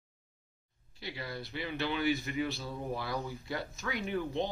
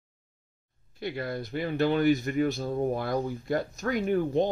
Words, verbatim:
Okay guys, we haven't done one of these videos in a little while. We've got three new wall